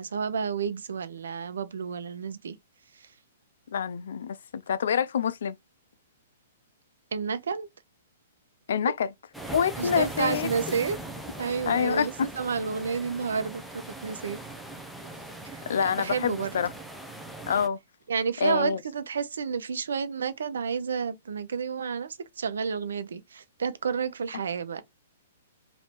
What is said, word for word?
سواء بقى ويجز ولا بابلو ولا الناس دي. لا الناس بتاعته. طب ايه رايك في مسلم؟ النكد النكد بتاعت واتنسيت. نسيت. ايوه ايوه لسه طبعا الاغنيه دي النهارده بتاعت نسيت. لا انا بحبه بحبه بصراحه. اه يعني في اوقات إيه. كده تحس ان في شويه نكد عايزه تنكدي بيهم على نفسك، تشغلي الاغنيه دي، دي هتكرهك في الحياه بقى.